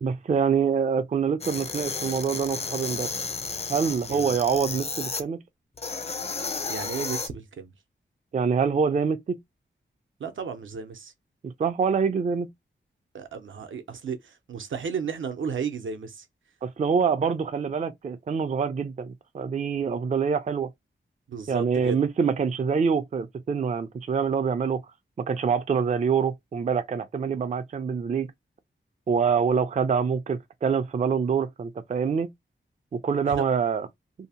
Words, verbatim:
بس يعني آه، كنا لسه بنتناقش في الموضوع ده انا واصحابي امبارح. هل هو يعوض ميسي بالكامل؟ يعني ايه ميسي بالكامل؟ يعني هل هو زي ميسي؟ لا طبعا مش زي ميسي. بصراحة ولا هيجي زي ميسي. أه، ما هو إيه، اصل مستحيل ان احنا نقول هيجي زي ميسي. اصل هو برضو خلي بالك سنه صغير جدا، فدي افضلية حلوة. بالظبط يعني كده. ميسي ما كانش زيه في في سنه، يعني ما كانش بيعمل اللي هو بيعمله. ما كانش معاه بطولة زي اليورو، وامبارح كان احتمال يبقى معاه تشامبيونز ليج. و- ولو خدها ممكن تتكلم في بالون دور، فانت فاهمني. وكل ده احنا ما